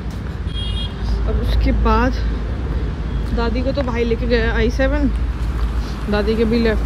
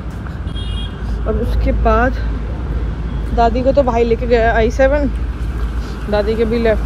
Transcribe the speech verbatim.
अब उसके बाद दादी को तो भाई लेके गया आई सेवन, दादी के भी लेफ्ट